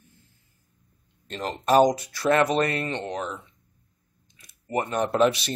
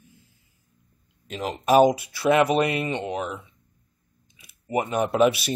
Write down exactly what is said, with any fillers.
you know, out traveling or whatnot, but I've seen